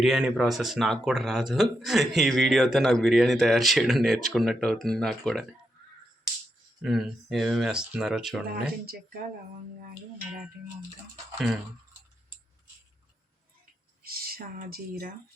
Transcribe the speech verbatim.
Biryani process నాకు కూడా రాదు. ఈ వీడియోతో నాకు బిర్యానీ తయారు చేయడం నేర్చుకున్నట్టు అవుతుంది నాకు కూడా. ఏమేమి వేస్తున్నారో చూడండి. షాజీరా,